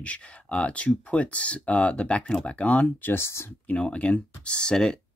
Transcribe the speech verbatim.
Uh, to put uh, the back panel back on, just, you know, again, set it